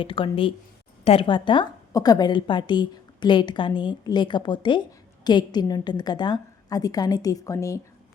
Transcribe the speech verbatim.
పెట్టుకోండి. తర్వాత ఒక వెడల్పాటి ప్లేట్ కానీ లేకపోతే కేక్ టిన్ ఉంటుంది కదా, అది కానీ తీసుకొని